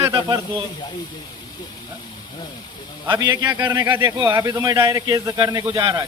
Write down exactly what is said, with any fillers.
था परसों। अब ये क्या करने का, देखो अभी तो मैं डायरेक्ट केस करने को जा रहा